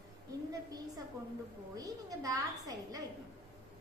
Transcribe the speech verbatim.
இந்த பீஸை கொண்டு போய் நீங்க பேக் சைடுல வைக்கணும்.